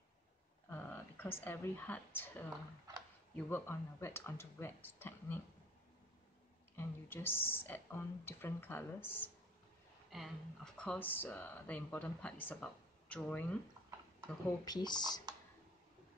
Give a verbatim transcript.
uh, because every heart uh, you work on a wet onto wet technique, and you just add on different colors. And of course uh, the important part is about drawing the whole piece.